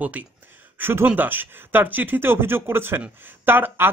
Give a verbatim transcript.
পতি। সুধন দাস তার চিঠিতে অভিযোগ করেছেন তার